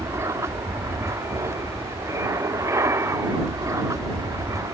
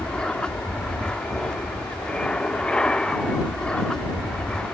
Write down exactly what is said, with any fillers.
(no speech)